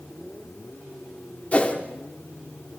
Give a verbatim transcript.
(no speech)